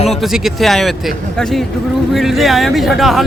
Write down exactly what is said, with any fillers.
ਨੂੰ ਤੁਸੀਂ ਕਿੱਥੇ ਆਏ ਹੋ ਇੱਥੇ? ਅਸੀਂ ਜਗਰੂਪ ਵੀਲ ਦੇ ਆਏ ਆ ਵੀ ਸਾਡਾ ਹੱਲ